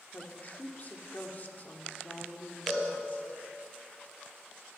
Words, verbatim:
for the creeps of ghosts on the dry green grass.